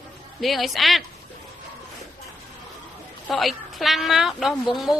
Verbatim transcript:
đi người san tội khăn máu đo bụng mu